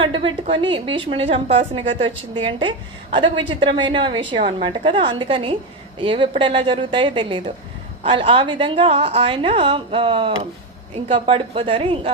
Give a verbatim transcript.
అడ్డు పెట్టుకొని భీష్ముని చంపాల్సిన గతి వచ్చింది అంటే అదొక విచిత్రమైన విషయం అనమాట కదా. అందుకని ఏవి ఎప్పుడు ఎలా జరుగుతాయో తెలియదు. ఆ విధంగా ఆయన ఇంకా పడిపోతారు. ఇంకా